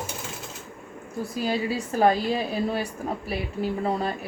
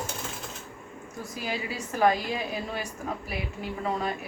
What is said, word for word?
ਤੁਸੀਂ ਇਹ ਜਿਹੜੀ ਸਿਲਾਈ ਹੈ ਇਹਨੂੰ ਇਸ ਤਰ੍ਹਾਂ ਪਲੇਟ ਨਹੀਂ ਬਣਾਉਣਾ,